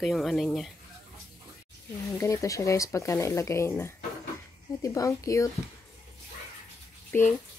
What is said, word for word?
Ito yung ano niya. Yan, ganito siya guys pagka nailagay na. Ay, diba ang cute? Pink.